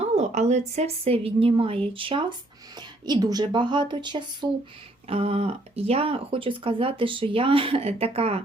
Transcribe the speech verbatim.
мало, але це все віднімає час і дуже багато часу. Я хочу сказати, що я така